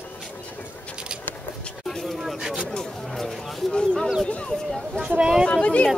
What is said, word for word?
सुबह